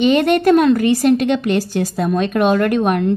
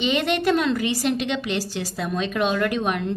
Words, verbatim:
ఏదైతే మనం రీసెంట్గా ప్లేస్ చేస్తామో ఇక్కడ ఆల్రెడీ వన్